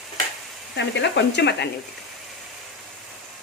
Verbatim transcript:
சமயத்தில் கொஞ்சமாக தண்ணி ஊற்றிக்கலாம்.